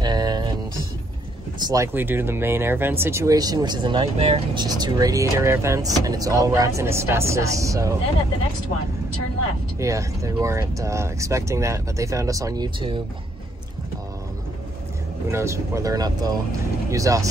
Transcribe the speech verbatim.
and it's likely due to the main air vent situation, which is a nightmare. It's just two radiator air vents, and it's all wrapped in asbestos, so... Then at the next one, turn left. Yeah, they weren't uh, expecting that, but they found us on YouTube. Um, who knows whether or not they'll use us.